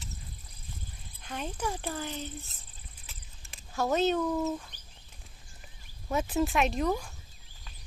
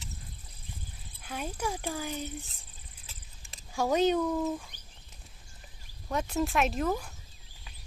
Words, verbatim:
Hi tortoise. How are you? What's inside you?